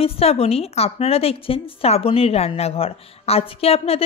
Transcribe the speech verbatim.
শ্রাবণী, আপনারা দেখছেন শ্রাবণীর রান্নাঘর। আজকে আপনাদের